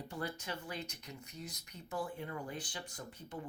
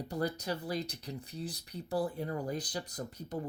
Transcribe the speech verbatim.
manipulatively to confuse people in relationships so people